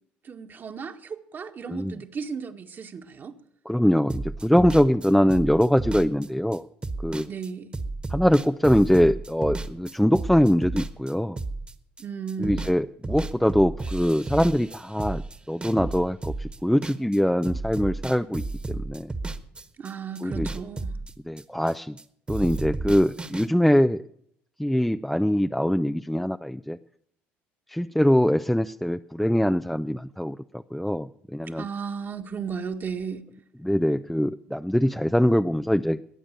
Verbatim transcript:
좀 변화, 효과 이런 것도 음. 느끼신 점이 있으신가요? 그럼요. 인제 부정적인 변화는 여러 가지가 있는데요. 그 네. 하나를 꼽자면 인제 어 그 중독성의 문제도 있고요. 그리고 음. 이제 무엇보다도 그 사람들이 다 너도 나도 할 것 없이 보여주기 위한 삶을 살고 있기 때문에 아 오히려 이제 그렇죠. 네 과시 또는 인제 그 요즘에 특히 많이 나오는 얘기 중에 하나가 인제 실제로 에스엔에스 때문에 불행해하는 사람들이 많다고 그러더라고요. 왜냐면 아 그런가요? 네. 네네. 그 남들이 잘 사는 걸 보면서 이제